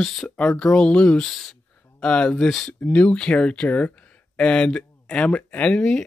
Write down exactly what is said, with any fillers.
our girl Luce, uh, this new character, and Am- Annie